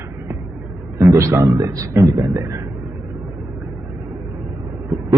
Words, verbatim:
Hindustan is independent.